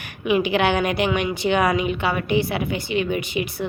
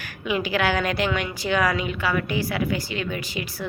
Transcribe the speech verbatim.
ఇంటికి రాగానే అయితే మంచిగా నీళ్ళు కాబట్టి సర్ఫేసి బెడ్షీట్స్